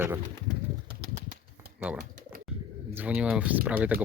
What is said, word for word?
Dobra. Dzwoniłem w sprawie tego